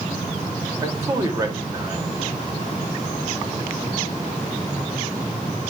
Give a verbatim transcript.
I fully recognize